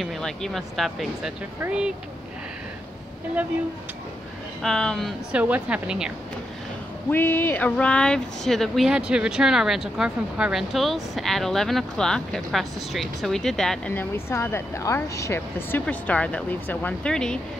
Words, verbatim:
You're like, you must stop being such a freak. I love you. Um, so what's happening here? We arrived to the, we had to return our rental car from Car Rentals at eleven o'clock across the street. So we did that, and then we saw that our ship, the Superstar that leaves at one thirty,